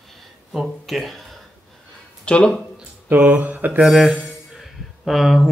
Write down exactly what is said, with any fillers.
okay, ચલો તો અત્યારે હું